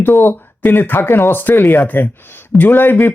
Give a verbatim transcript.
তো তিনি থাকেন অস্ট্রেলিয়াতে। জুলাই